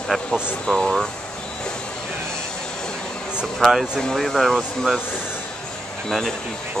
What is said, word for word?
Apple Store. Surprisingly, there wasn't as many people.